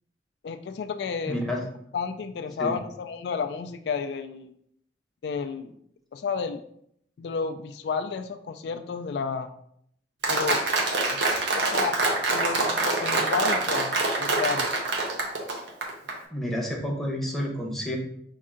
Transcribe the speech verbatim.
Es que siento que estoy Mira, bastante interesado en sí, ese mundo de la música y del, del, o sea, del, de lo visual de esos conciertos, de la, de, o sea, lo arquitectónico, o sea, mira, hace poco he visto el concierto